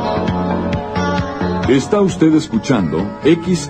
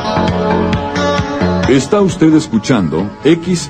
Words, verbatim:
Está usted escuchando X